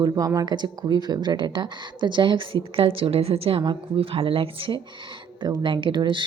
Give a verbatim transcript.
বলবো আমার কাছে খুবই ফেভারিট এটা। তো যাই হোক শীতকাল চলে এসেছে, আমার খুবই ভালো লাগছে। তো ব্ল্যাঙ্কেট ওরে